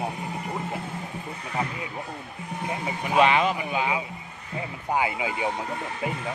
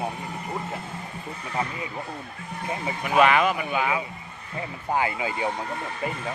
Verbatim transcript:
มองนี่มันชุดอะชุดมันทำให้เห็นว่าโอ้แค่มันว้าวว่ามันว้าวแค่มันใส่หน่อยเดียวมันก็เหมือนเต้นแล้ว